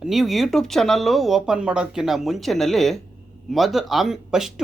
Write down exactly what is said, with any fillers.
ನೀವು YouTube channel open ಮಾಡೋದಕ್ಕಿಂತ ಮುಂಚೆನಲ್ಲಿ ಮೊದಲು ಆಮ್ ಫಸ್ಟು